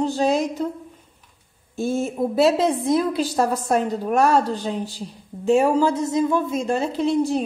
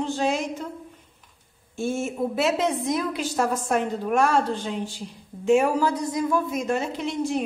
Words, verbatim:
Um jeito. E o bebezinho que estava saindo do lado, gente, deu uma desenvolvida. Olha que lindinho.